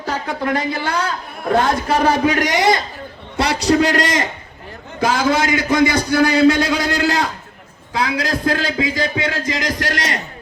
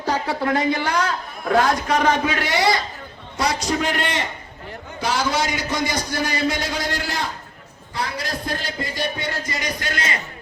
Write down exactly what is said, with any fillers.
ತಾಕತ್ ನಡೆಯಂಗಿಲ್ಲ. ರಾಜಕಾರಣ ಬಿಡ್ರಿ, ಪಕ್ಷ ಬಿಡ್ರಿ. ಕಾಗವಾಡ ಹಿಡ್ಕೊಂಡು ಎಷ್ಟು ಜನ ಎಂ ಎಲ್ ಎಗಳಿರಲಿಲ್ಲ, ಕಾಂಗ್ರೆಸ್ ಇರಲಿ, ಬಿಜೆಪಿ ಇರಲಿ, ಜೆಡಿಎಸ್ ಇರಲಿ,